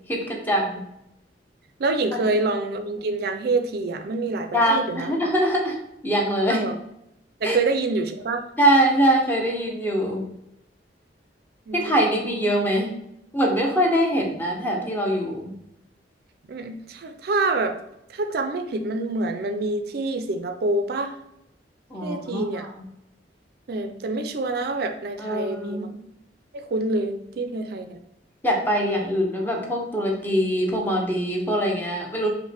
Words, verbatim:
คิดกระจังแล้วหญิงเคยลองกินยางเฮทีอ่ะมันมีหลายประเทศอยู่นะยังเลยแต่เคยได้ยินอยู่ใช่ปะใช่ใช่เคยได้ยินอยู่ที่ไทยนี่มีเยอะไหมเหมือนไม่ค่อยได้เห็นนะแถบที่เราอยู่อืมถ้าถ้าแบบถ้าจำไม่ผิดมันเหมือนมันมีที่สิงคโปร์ปะอ๋อเฮทีเนี่ยเออแต่ไม่ชัวร์นะว่าแบบในเอไทยมีมั้งอไม่คุ้นเลยที่ในไทยเนี่ยอยากไปอย่างอื่นนะแบบพวกตุรกีพวกมาลดีฟพวกอะไรเงี้ยไม่รู้